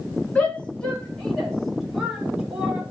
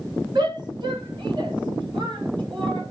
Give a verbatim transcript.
Mister Penis, or, or